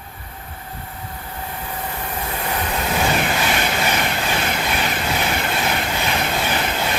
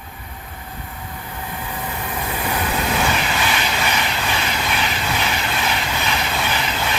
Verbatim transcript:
(no speech)